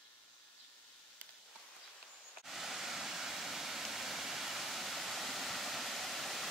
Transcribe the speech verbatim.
(no speech)